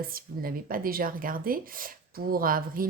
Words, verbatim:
si vous ne l'avez pas déjà regardé, pour avril